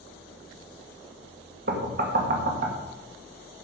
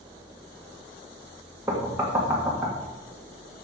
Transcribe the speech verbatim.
(no speech)